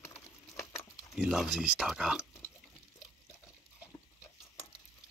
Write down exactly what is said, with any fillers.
He loves his tucker.